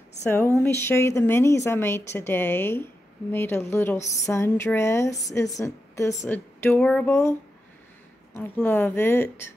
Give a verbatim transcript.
So let me show you the minis I made today. I made a little sundress. Isn't this adorable? I love it.